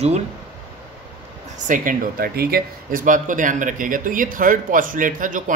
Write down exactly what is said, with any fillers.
Joule second होता है, ठीक है, इस बात को ध्यान में रखिएगा। तो ये थर्ड पॉस्टुलेट था जो